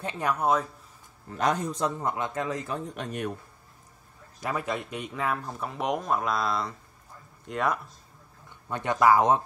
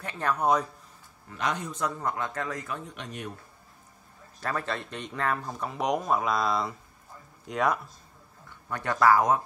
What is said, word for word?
khác nhau thôi. Ở Houston hoặc là Cali có rất là nhiều. Ra mấy chợ Việt Nam, Hồng Kông bốn hoặc là gì đó. Mà chợ Tàu